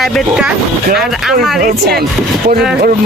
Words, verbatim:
আবেদকার আর আমার ইচ্ছে